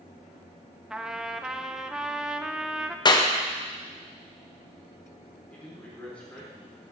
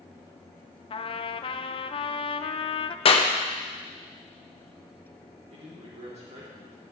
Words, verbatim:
He did pretty great straight.